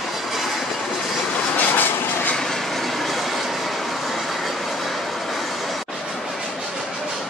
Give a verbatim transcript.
(no speech)